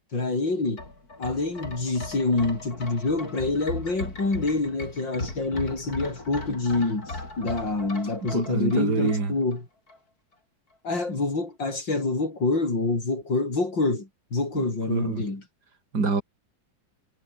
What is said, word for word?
Pra ele, além de ser um tipo de jogo, pra ele é o ganha-pão dele, né? Que eu acho que ele recebia pouco de, da, da aposentadoria. Então, tipo... Ah, vovô, acho que é Vovô Corvo, ou Vô Corvo. Vô Corvo. Vô Corvo é o nome dele. Da